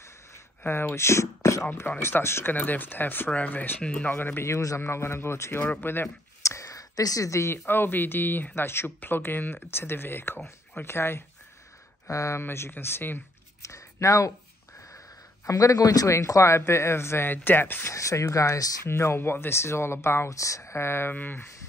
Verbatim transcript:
uh, which I'll be honest, that's just going to live there forever. It's not going to be used. I'm not going to go to Europe with it. This is the O B D that you plug in to the vehicle, okay, um, as you can see. Now, I'm going to go into it in quite a bit of uh, depth so you guys know what this is all about. Um,